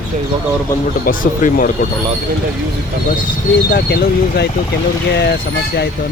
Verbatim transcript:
ಇವಾಗ ಅವ್ರು ಬಂದ್ಬಿಟ್ಟು ಬಸ್ ಫ್ರೀ ಮಾಡಿಕೊಟ್ರಲ್ಲ, ಅದರಿಂದ ಯೂಸ್ ಇತ್ತು? ಬಸ್ ಫ್ರೀಯಿಂದ ಕೆಲವ್ರು ಯೂಸ್ ಆಯಿತು, ಕೆಲವ್ರಿಗೆ ಸಮಸ್ಯೆ ಆಯಿತು.